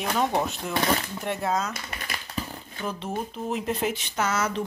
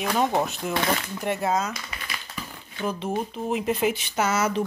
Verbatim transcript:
Eu não gosto, eu gosto de entregar produto em perfeito estado,